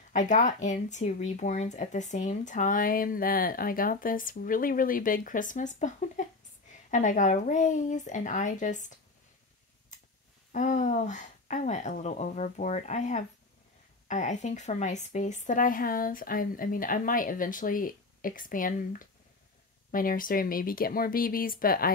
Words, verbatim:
I got into Reborns at the same time that I got this really, really big Christmas bonus. And I got a raise, and I just, oh, I went a little overboard. I have, I, I think for my space that I have, I'm, I mean, I might eventually expand my nursery and maybe get more babies, but I